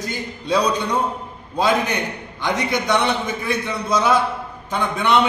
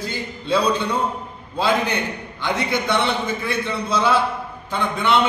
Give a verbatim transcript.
లేఅవుట్లను వాటిని అధిక ధరలకు విక్రయించడం ద్వారా తన బినామీ